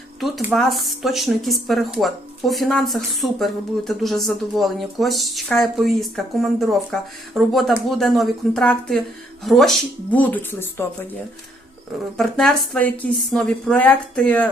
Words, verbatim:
Тут у вас точно якийсь переход. По фінансах супер, ви будете дуже задоволені. Когось чекає поїздка, командировка, робота буде, нові контракти, гроші будуть в листопаді. Партнерства якісь, нові проекти.